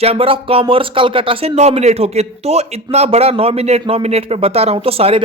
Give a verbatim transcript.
Chamber of commerce Calcutta से nominate होके। तो इतना बड़ा नॉमिनेट नॉमिनेट में बता रहा हूं तो सारे